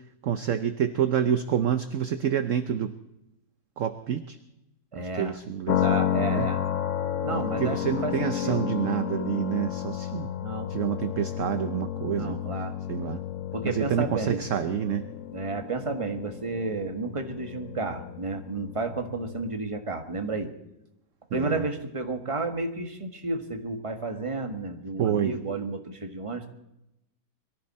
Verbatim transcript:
consegue ter todos ali os comandos que você teria dentro do cockpit. Acho é, que é isso em inglês. Tá, é, é. Não, porque mas você não tem ação de nada ali, né? Só se não. tiver uma tempestade, alguma coisa. Não, claro. Sei lá. Porque você também bem. consegue sair, né? É, pensa bem, você nunca dirigiu um carro, né? Não faz quanto quando você não dirige carro, lembra aí? A primeira hum. vez que tu pegou um carro é meio que instintivo, você viu o pai fazendo, né? Viu um amigo, olha o motorista de ônibus.